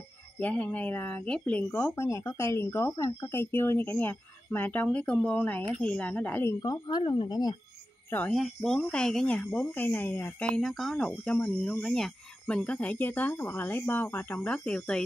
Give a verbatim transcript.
Dạ hàng này là ghép liền cốt cả nhà, có cây liền cốt ha, có cây chưa nha cả nhà. Mà trong cái combo này thì là nó đã liền cốt hết luôn nè cả nhà. Rồi ha, bốn cây cả nhà, bốn cây này là cây nó có nụ cho mình luôn cả nhà. Mình có thể chơi Tết hoặc là lấy bo hoặc là trồng đất đều tùy